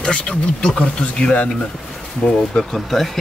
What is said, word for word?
Aš turbūt du kartus gyvenime buvau be kontakto.